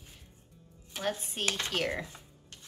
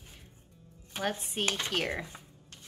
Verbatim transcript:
let's see here.